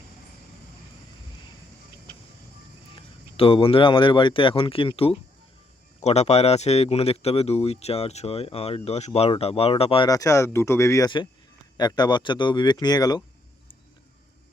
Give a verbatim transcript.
তো বন্ধুরা আমাদের বাড়িতে এখন কিন্তু কটা পায়রা আছে গুনে দেখতে হবে, দুই চার ছয় আট দশ বারোটা বারোটা পায়রা আছে আর দুটো বেবি আছে। একটা বাচ্চা তো বিবেক নিয়ে গেল।